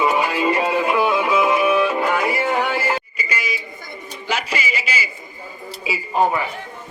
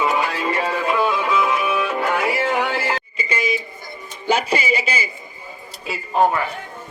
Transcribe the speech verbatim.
Let's see again. It's over.